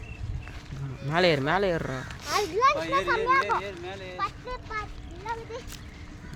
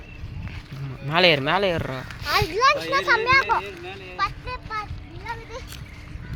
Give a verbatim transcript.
மேலே ஏறு மேலே ஏறுறா.